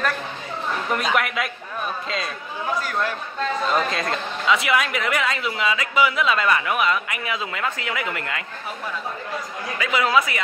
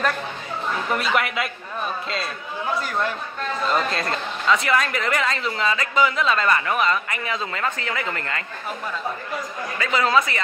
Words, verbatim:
Công viên quay deck. Ok. Maxi của em. Ok. À, chị anh biết biết là anh dùng deck burn rất là bài bản đúng không ạ? Anh dùng mấy maxi trong deck của mình hả anh? Không bạn ạ. Deck burn không maxi ạ?